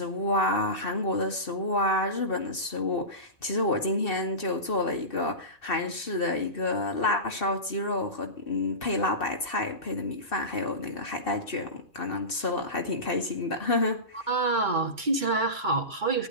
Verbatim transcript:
食物啊，韩国的食物啊，日本的食物。其实我今天就做了一个韩式的一个辣烧鸡肉和嗯配辣白菜配的米饭，还有那个海带卷，刚刚吃了，还挺开心的。啊，听起来好好有